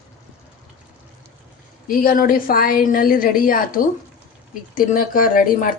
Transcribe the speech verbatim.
ಈಗ ನೋಡಿ finally ready ಆಯ್ತು. ಈಗ ತಿನ್ನಕ್ಕೆ ರೆಡಿ ಮಾಡ್ತೀನಿ.